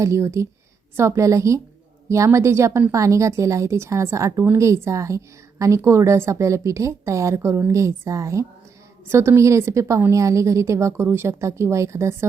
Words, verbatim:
आली होती. सो आपल्याला ही यामध्ये जे आपण पाणी घातलेलं आहे ते छान असं आटवून घ्यायचं आहे आणि कोरडं असं आपल्याला पीठ हे तयार करून घ्यायचं आहे. सो तुम्ही ही रेसिपी पाहुणे आले घरी तेव्हा करू शकता किंवा एखादा सण